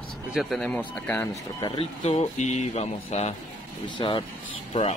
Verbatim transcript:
Pues ya tenemos acá nuestro carrito y vamos a usar Sprout.